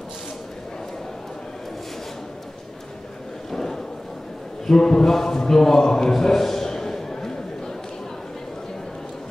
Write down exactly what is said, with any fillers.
Slutt på kamp nummer seks.